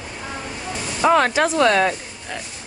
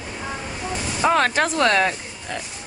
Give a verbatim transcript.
Oh, it does work.